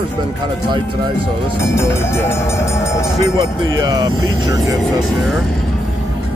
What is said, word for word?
It's been kind of tight tonight, so this is really good. Let's see what the uh, feature gives us here.